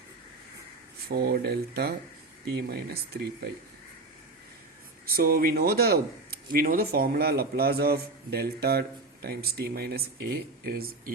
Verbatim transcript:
four delta t minus three pi. So we know the we know the formula Laplace of delta times t minus a is